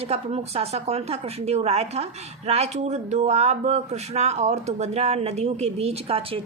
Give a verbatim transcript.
का प्रमुख शासक कौन था? कृष्णदेव राय था। रायचूर, दोआब, कृष्णा और तुंगभद्रा नदियों के बीच का क्षेत्र